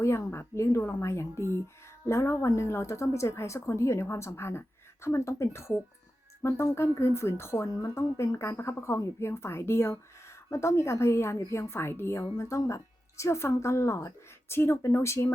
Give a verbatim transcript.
ยังแบบเลี้ยงดูเรามาอย่างดีแล้วแล้ววันหนึ่งเราจะต้องไปเจอใครสักคนที่อยู่ในความสัมพันธ์อ่ะถ้ามันต้องเป็นทุกข์มันต้องก้ำกลืนฝืนทนมันต้องเป็นการประคับประคองอยู่เพียงฝ่ายเดียวมันต้องมีการพยายามอยู่เพียงฝ่ายเดียวมันต้องแบบเชื่อฟังตลอดชี้นกเป็นนกชี้